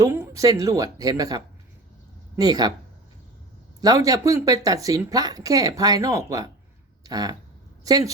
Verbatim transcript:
ซุ้มเส้นลวดเห็นไหมครับนี่ครับเราอย่าเพิ่งไปตัดสินพระแค่ภายนอกว่าอ่าเส้น